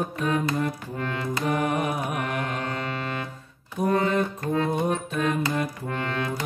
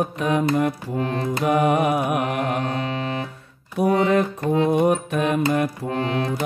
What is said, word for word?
ਕੋਤਮ ਪੂਰਾ, ਪੁਰਖੋਤਮ ਪੂਰਾ।